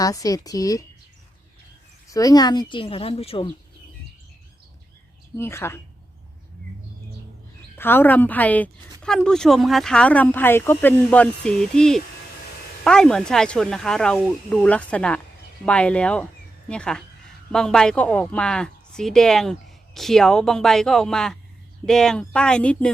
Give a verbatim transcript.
เศรษฐีสวยงามจริงๆค่ะท่านผู้ชมนี่ค่ะเท้ารำไพท่านผู้ชมคะเท้ารำไพก็เป็นบอนสีที่ป้ายเหมือนชายชนนะคะเราดูลักษณะใบแล้วเนี่ยค่ะบางใบก็ออกมาสีแดงเขียวบางใบก็ออกมาแดงป้ายนิดนึง